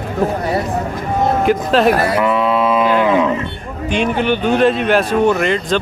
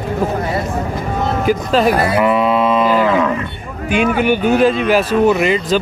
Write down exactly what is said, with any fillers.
कितना है? तीन किलो दूध है जी। वैसे वो रेट